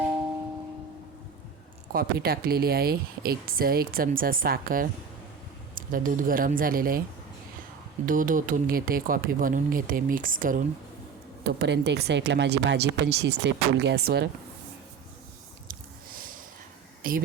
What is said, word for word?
Coffee टाकलेली आहे, एक च एक चमचा साखर. आता दूध गरम झालेलं आहे. दूध ओतून घेते, कॉफी बनवून घेते मिक्स करून. तोपर्यंत एक साईडला माझी भाजी पण शिजते फुल गॅसवर.